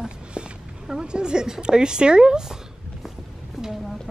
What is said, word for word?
How much is it? Are you serious?